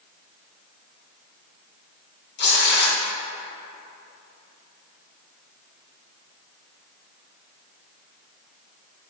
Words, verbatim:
(no speech)